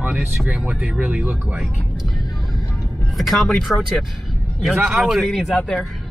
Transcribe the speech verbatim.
on Instagram what they really look like. The comedy pro tip. Young, young comedians out there.